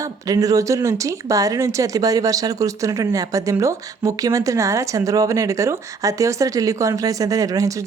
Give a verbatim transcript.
రెండు రోజుల నుంచి భారీ నుంచి అతి భారీ వర్షాలు కురుస్తున్నటువంటి నేపథ్యంలో ముఖ్యమంత్రి నారా చంద్రబాబు నాయుడు గారు అత్యవసర టెలికాన్ఫరెన్స్ అయితే నిర్వహించడం